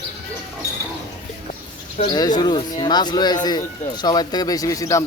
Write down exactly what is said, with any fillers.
এই শুরু মাছ লয়ে আছে সবার থেকে বেশি বেশি দাম